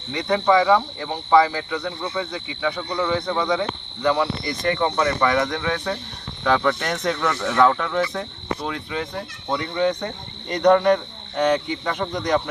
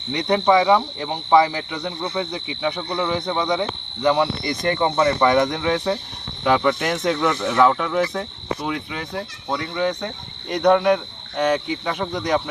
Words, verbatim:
methane পাইরাম এবং পাইমেট্রোজেন গ্রুপের যে কীটনাশকগুলো রয়েছে বাজারে, যেমন এসিআই কোম্পানির পাইরাজেন রয়েছে, তারপর টেন্স এগ্রোর রাউটার রয়েছে, তরিত রয়েছে, ফরিন রয়েছে, এই ধরনের কীটনাশক যদি আপনি